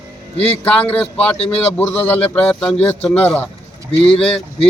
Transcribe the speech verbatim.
ఈ కాంగ్రెస్ పార్టీ మీద బురద జల్లే ప్రయత్నం చేస్తున్నారా? వీరే